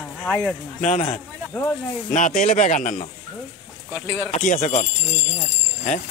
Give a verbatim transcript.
না না না তেলে বেগান না কি আছে কর হ্যাঁ